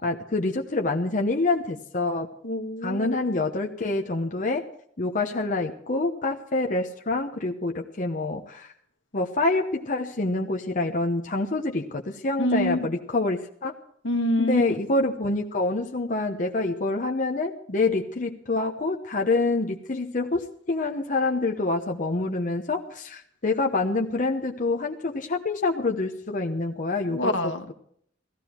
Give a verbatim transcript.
아, 그 리조트를 만든 지 한 일 년 됐어. 방은 음. 한 여덟 개 정도에 요가 샬라 있고 카페, 레스토랑 그리고 이렇게 뭐 뭐 파이어핏 할 수 있는 곳이랑 이런 장소들이 있거든. 수영장이나 뭐 음. 리커버리 스파. 근데 음. 이거를 보니까 어느 순간 내가 이걸 하면은 내 리트리트도 하고 다른 리트리트를 호스팅하는 사람들도 와서 머무르면서 내가 만든 브랜드도 한쪽에 샵인샵으로 늘 수가 있는 거야. 요가 와. 수업도.